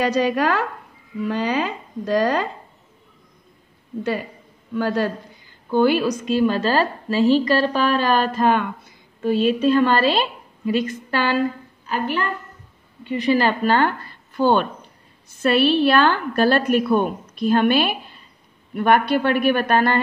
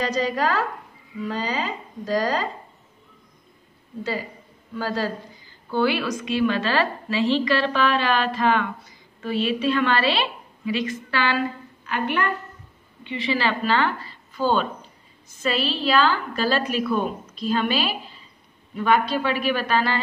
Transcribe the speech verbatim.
आ जाएगा मदद, मदद, कोई उसकी मदद नहीं कर पा रहा था। तो ये थे हमारे रिक्तस्थान। अगला क्वेश्चन है अपना फोर, सही या गलत लिखो कि हमें वाक्य पढ़ के बताना है।